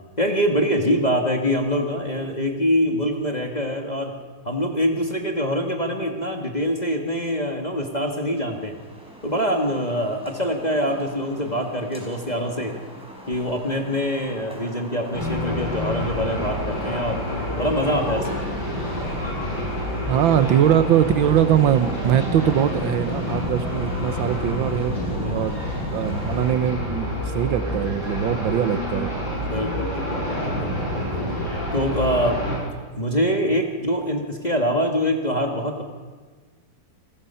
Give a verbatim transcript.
यार ये बड़ी अजीब बात है कि हम लोग ना यार एक ही मुल्क में रहकर और हम लोग एक दूसरे के त्योहारों के बारे में इतना डिटेल से इतने यू नो विस्तार से नहीं जानते। तो बड़ा अ, अच्छा लगता है आप जैसे लोगों से बात करके दोस्त यारों से कि वो अपने अपने रीजन के अपने क्षेत्र के त्योहारों के बारे में बात करते हैं और बड़ा मज़ा आता है इसमें। हाँ, त्योहार का त्योहार का म- महत्व तो बहुत है ना। भारतवर्ष में इतना सारे त्योहार है और अ, मनाने में सही लगता है, मतलब बहुत बढ़िया लगता है। बिल्कुल बिल्कुल बिल्कुल बिल्कुल बिल्कुल। तो अ, मुझे एक जो इन- इसके अलावा जो एक त्योहार बहुत